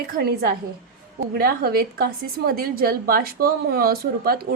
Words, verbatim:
खनिज आहे. उघड्या हवेत कासिसमधील जल बाष्प स्वरूपात